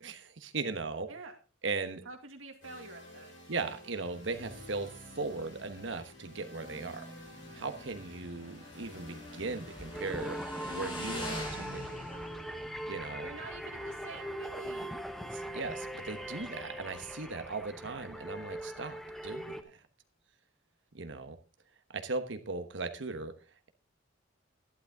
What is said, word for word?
you know? Yeah. And How could you be a failure at that? yeah, you know, they have failed forward enough to get where they are. How can you even begin to compare where you are to, you You're know? not even in the same league. S yes, but they do that, and I see that all the time, and I'm like, "Stop doing that." You know? I tell people 'cause I tutor